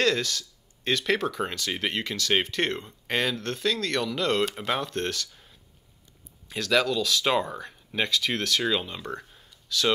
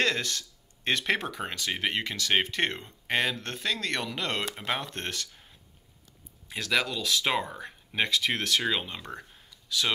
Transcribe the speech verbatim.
This is paper currency that you can save too. And the thing that you'll note about this is that little star next to the serial number. So